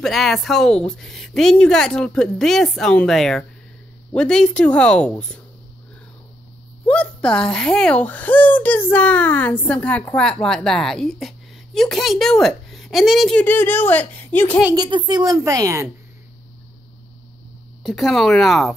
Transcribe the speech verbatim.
assholes. Then you got to put this on there with these two holes. What the hell? Who designs some kind of crap like that? You, you can't do it. And then if you do do it, you can't get the ceiling fan to come on and off.